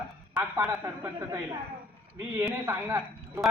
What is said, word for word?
आगपाडा सरपंच जाईल मी येणे सांगणार